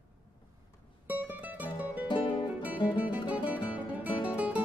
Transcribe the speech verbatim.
(no speech)